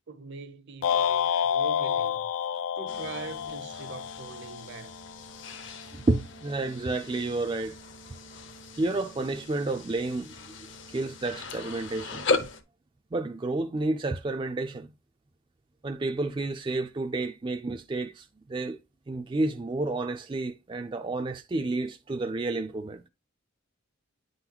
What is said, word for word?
could make people more willing to try instead of holding back. Yeah, exactly, you're right. Fear of punishment or blame kills the experimentation. But growth needs experimentation. When people feel safe to take make mistakes, they engage more honestly, and the honesty leads to the real improvement.